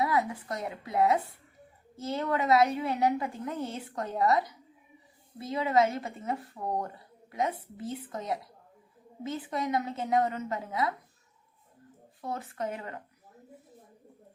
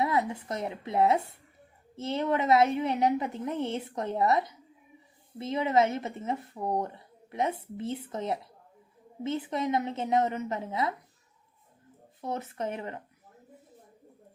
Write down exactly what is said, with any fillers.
அந்த square plus ஏவோட value என்னன்னு பார்த்தீங்கன்னா ஏ ஸ்கொயர், பியோட வேல்யூ பார்த்தீங்கன்னா four plus B square. B square நம்மளுக்கு என்ன வரும்னு பாருங்கள், ஃபோர் ஸ்கொயர் வரும்.